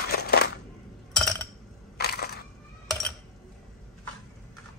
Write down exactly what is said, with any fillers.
(no speech)